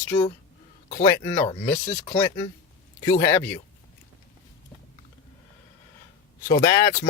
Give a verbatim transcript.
Mister Clinton or Missus Clinton, who have you. So that's my